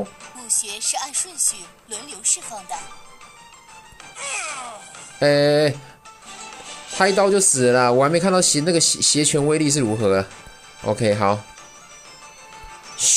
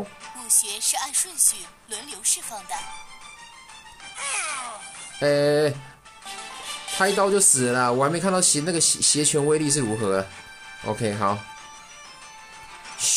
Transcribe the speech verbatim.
墓穴是按顺序轮流释放的。哎，他一刀就死了啦，我还没看到邪那个邪邪拳威力是如何啊 ？OK， 好。